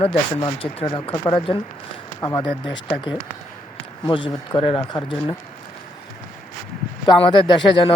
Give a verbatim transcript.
দেশের মানচিত্র রক্ষা করার জন্য, আমাদের দেশটাকে মজবুত করে রাখার জন্য। তো আমাদের দেশে যেন